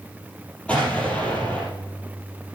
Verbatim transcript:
(no speech)